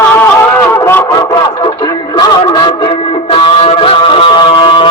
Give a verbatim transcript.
(no speech)